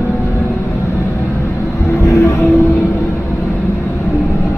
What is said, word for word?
(no speech)